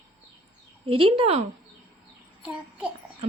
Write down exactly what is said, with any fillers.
എരിയുണ്ടോ?